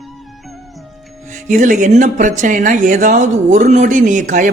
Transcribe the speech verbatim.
இதுல என்ன பிரச்சனைனா, ஏதாவது ஒரு நொடி நீ காய